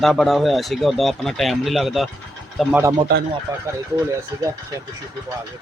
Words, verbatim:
ਦਾ ਬੜਾ ਹੋਇਆ ਸੀਗਾ, ਉਹਦਾ ਆਪਣਾ ਟਾਈਮ ਨਹੀਂ ਲੱਗਦਾ, ਤਾਂ ਮਾੜਾ ਮੋਟਾ ਇਹਨੂੰ ਆਪਾਂ ਘਰੇ ਧੋ ਲਿਆ ਸੀਗਾ ਸ਼ੈਂਪੂ ਸ਼ੂਪੂ ਪਾ ਕੇ।